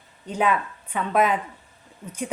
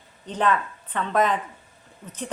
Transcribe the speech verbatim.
ఇలా సంపా ఉచిత